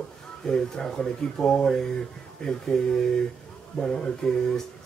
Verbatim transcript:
el trabajo en equipo, el, el que bueno, el que